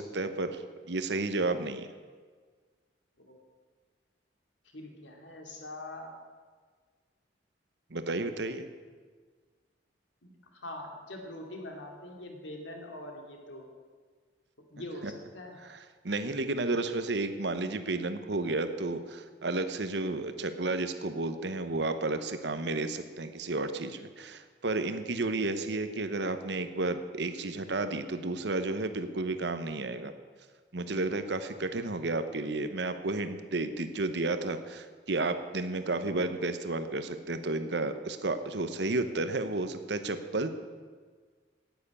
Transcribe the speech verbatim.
सकता है, पर ये सही जवाब नहीं है। फिर क्या है ऐसा? बताइए बताइए। हाँ, जब रोटी बनाते हैं ये बेलन और ये दो, ये हो सकता है। नहीं, लेकिन अगर उसमें से एक मान लीजिए बेलन खो गया तो अलग से जो चकला जिसको बोलते हैं वो आप अलग से काम में ले सकते हैं किसी और चीज में। पर इनकी जोड़ी ऐसी है कि अगर आपने एक बार एक चीज हटा दी तो दूसरा जो है बिल्कुल भी काम नहीं आएगा। मुझे लग रहा है काफी कठिन हो गया आपके लिए। मैं आपको हिंट दे दे- जो दिया था कि आप दिन में काफी बार इनका इस्तेमाल कर सकते हैं, तो इनका इसका जो सही उत्तर है वो हो सकता है चप्पल।